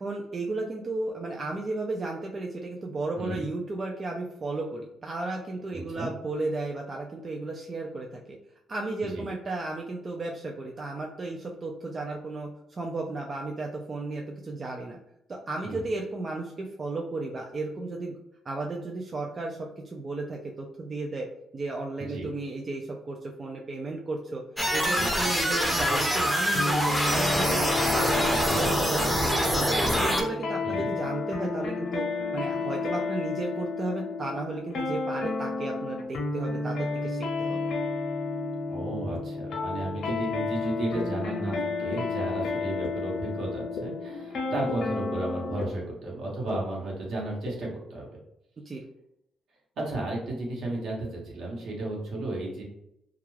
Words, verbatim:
এখন এইগুলা কিন্তু মানে আমি যেভাবে জানতে পেরেছি এটা কিন্তু বড়, বড় হুম। ইউটিউবারকে আমি ফলো করি। তারা কিন্তু এগুলা আচ্ছা। বলে দেয় বা তারা কিন্তু এগুলা শেয়ার করে থাকে। আমি যেরকম জি। একটা আমি কিন্তু ব্যবসা করি। তো আমার তো এইসব তথ্য জানার কোনো সম্ভব না বা আমি তো এত ফোন নিয়ে এত কিছু জানি না। তো আমি হুম। যদি এরকম মানুষকে ফলো করি বা এরকম যদি আমাদের যদি সরকার সবকিছু বলে থাকে, তথ্য দিয়ে দেয় যে অনলাইনে জি। তুমি এই যে এইসব করছো, ফোনে পেমেন্ট করছো। এগুলো যদি তুমি নিজের মধ্যে দায়িত্ব না নিয়ে তো এগুলো কিন্তু আপনার যদি জানতে হয় তাহলে কিন্তু মানে হয়তোবা আপনার নিজের করতে হবে। তা না হলে কিন্তু যে পারে তাকে আপনার দেখতে হবে, তাদের থেকে শিখতে হবে। ও আচ্ছা। মানে আমি যদি নিজে যদি এটা জানা না থাকে, যার আসলে এই ব্যাপারে অভিজ্ঞতা আছে, তার কথার উপর আমার ভরসা করতে হবে। অথবা আমার হয়তো জানার চেষ্টা করতে হবে। জি। আচ্ছা, আরেকটা জিনিস আমি জানতে চাচ্ছিলাম সেটা হচ্ছে হলো এই যে